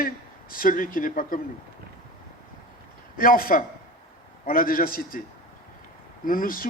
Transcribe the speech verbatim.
celui qui n'est pas comme nous. Et enfin, on l'a déjà cité, nous nous souvenons